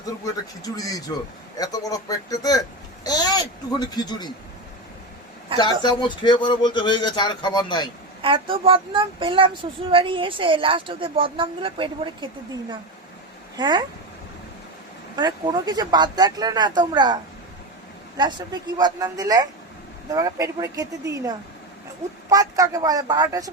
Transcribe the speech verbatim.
এতটুকু একটা খিচুড়ি দিয়েছো, এত বড় পেটটাতে একটুখানি খিচুড়ি চার চামচ খেয়ে পরে বলতে হয়ে গেছে, আর খাবার নাই। এত বদনাম পেলাম শ্বশুর বাড়ি এসে, লাস্ট ওদের বদনাম গুলো পেট ভরে খেতে দিই না। হ্যাঁ মানে কোনো কিছু বাদ রাখলে না তোমরা, লাস্ট অব্দি কি বদনাম দিলে, তোমাকে পেট ভরে খেতে দিই না। উৎপাত কাকে বলে? বারোটার